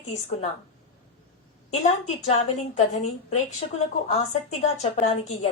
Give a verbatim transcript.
తీసుకున్నా. ఇలాంటి ట్రావెలింగ్ కథని ప్రేక్షకులకు ఆసక్తిగా చెప్పడానికి